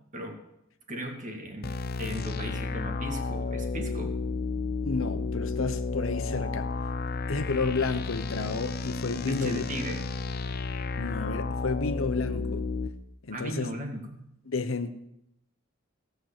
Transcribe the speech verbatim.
Pero creo que en, en tu país se toma pisco. ¿Es pisco? No, pero estás por ahí cerca. Es de color blanco el trago y fue vino de tigre. No, fue vino blanco. Entonces, ah, vino blanco. Desde